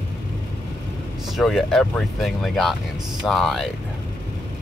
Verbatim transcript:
show you everything they got inside.